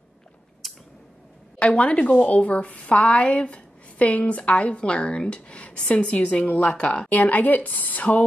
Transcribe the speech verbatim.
I wanted to go over five things I've learned since using Leka, and I get so